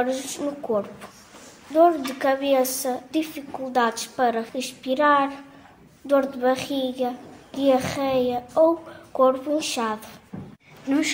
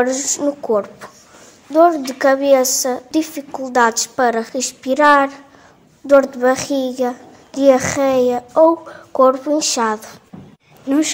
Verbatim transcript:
Dores no corpo, dor de cabeça, dificuldades para respirar, dor de barriga, diarreia ou corpo inchado. Nos